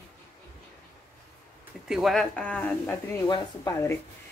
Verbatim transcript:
Este igual a, a, la Trini igual a su padre.